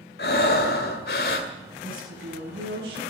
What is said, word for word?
This could be a little shaky.